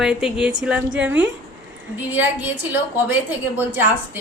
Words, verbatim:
বাড়িতে গিয়েছিলাম যে আমি, দিদিরা গিয়েছিল কবে থেকে বলছে আসতে,